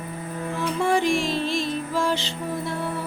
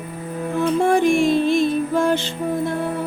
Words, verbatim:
আমারই বাসনা।